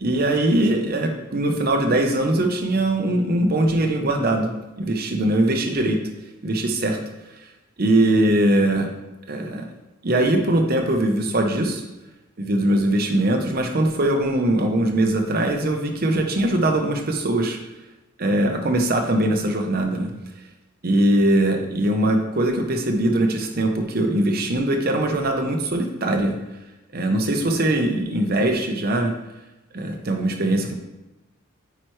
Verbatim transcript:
E aí, é, no final de dez anos, eu tinha um, um bom dinheirinho guardado, investido, né? Eu investi direito, investi certo. E, é, e aí, por um tempo, eu vivi só disso, vivi dos meus investimentos, mas quando foi algum, alguns meses atrás, eu vi que eu já tinha ajudado algumas pessoas é, a começar também nessa jornada, né? E, e uma coisa que eu percebi durante esse tempo que eu investindo é que era uma jornada muito solitária. É, não sei se você investe já, é, tem alguma experiência